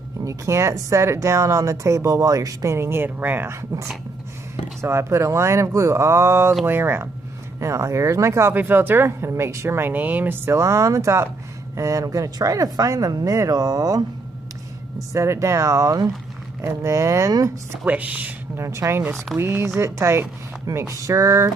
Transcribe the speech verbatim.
And you can't set it down on the table while you're spinning it around. So I put a line of glue all the way around. Now here's my coffee filter. I'm gonna make sure my name is still on the top. And I'm gonna try to find the middle and set it down. And then squish. And I'm trying to squeeze it tight and make sure